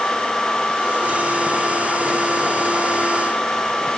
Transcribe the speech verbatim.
(no speech)